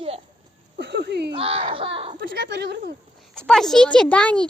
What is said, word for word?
Почекай, переверну. Спасите Данечку.